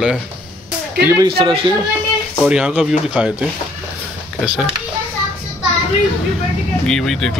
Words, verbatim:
ये भी इस तरह से, और यहाँ का व्यू दिखाए थे कैसे, ये भी देख